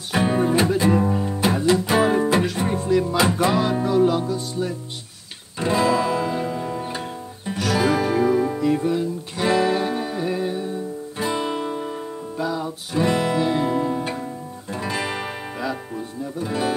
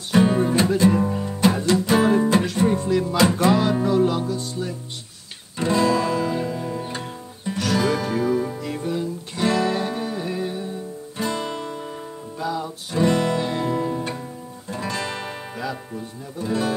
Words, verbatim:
soon remembered him. As the thought had finished briefly, my guard no longer slipped. Why should you even care about something that was never there?